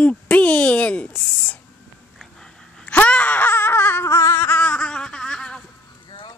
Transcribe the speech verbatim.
beans.